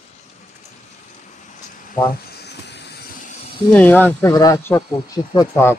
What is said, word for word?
Da. Io anche braccia cucci flottato.